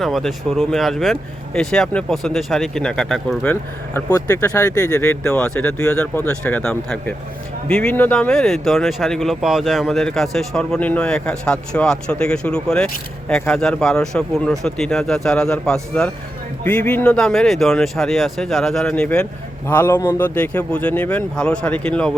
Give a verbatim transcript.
আমাদের শোরুমে আসবেন, এসে আপনি পছন্দের শাড়ি কেনাকাটা করবেন। আর প্রত্যেকটা শাড়িতে এই যে রেট দেওয়া আছে, এটা দুই হাজার পঞ্চাশ টাকা দাম থাকবে। বিভিন্ন দামের এই ধরনের শাড়িগুলো পাওয়া যায় আমাদের কাছে। সর্বনিম্ন এক সাতশো আটশো থেকে শুরু করে এক হাজার বারোশো পনেরোশো তিন হাজার চার হাজার পাঁচ হাজার বিভিন্ন দামের এই ধরনের শাড়ি আছে। যারা যারা নেবেন ভালো মন্দ দেখে বুঝে নেবেন। ভালো শাড়ি কিনলে